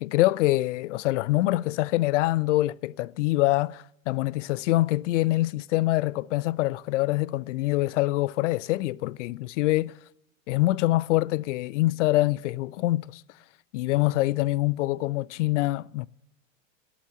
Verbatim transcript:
que creo que, o sea, los números que está generando, la expectativa, la monetización que tiene el sistema de recompensas para los creadores de contenido es algo fuera de serie, porque inclusive es mucho más fuerte que Instagram y Facebook juntos. Y vemos ahí también un poco cómo China